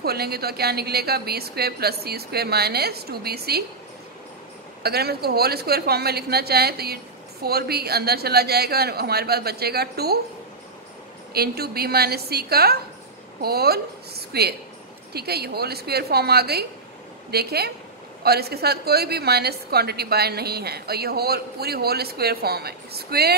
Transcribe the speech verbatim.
खोलेंगे तो क्या निकलेगा, B square plus C square minus to B C. अगर हम इसको होल स्क्वायर फॉर्म में लिखना चाहें तो ये फोर भी अंदर चला जाएगा, हमारे पास बचेगा टू इंटू बी माइनस सी का होल स्क्वायर। ठीक है, ये होल स्क्वायर फॉर्म आ गई देखें, और इसके साथ कोई भी माइनस क्वांटिटी बाहर नहीं है, और ये होल पूरी होल स्क्वायर फॉर्म है। स्क्वायर